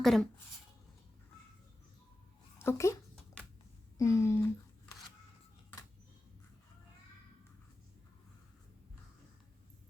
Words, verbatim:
మకరం. ఓకే,